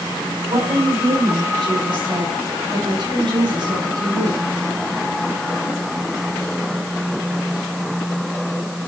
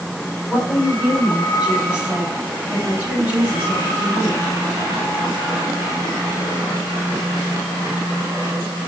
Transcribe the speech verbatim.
What are you doing? Jesus said, and I turned Jesus over to you.